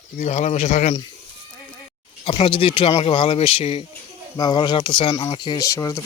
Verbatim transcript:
যদি ভালোবেসে থাকেন, আপনারা যদি একটু আমাকে ভালোবেসে বা ভালো রাখতে চান, আমাকে সেবা